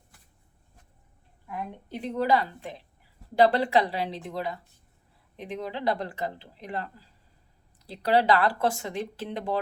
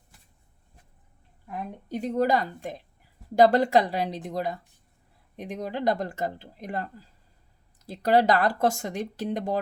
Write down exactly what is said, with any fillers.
And ఇది కూడా అంతే, డబుల్ కలర్ అండి. ఇది కూడా ఇది కూడా డబుల్ కలర్. ఇలా ఇక్కడ డార్క్ వస్తుంది కింద బార్డర్.